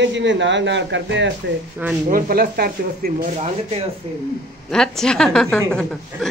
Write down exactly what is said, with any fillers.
जिवें नाल नाल करदे अस्ते हुण प्लस्तर ते उसदी मोर रंग ते अस्ते अच्छा